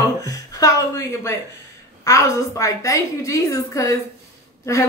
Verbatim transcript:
Hallelujah. But I was just like, thank you, Jesus, because